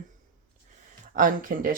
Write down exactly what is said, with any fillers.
unconditional